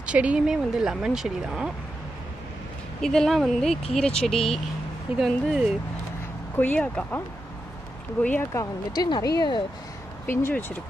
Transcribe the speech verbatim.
செடியுமே வந்து லெமன் செடி தான். இதெல்லாம் வந்து கீரை செடி. இது வந்து கொய்யாக்காய். கொய்யாக்காய் வந்துட்டு நிறைய பிஞ்சு வச்சுருக்கு.